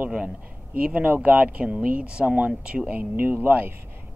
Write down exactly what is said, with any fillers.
children. Even though God can lead someone to a new life,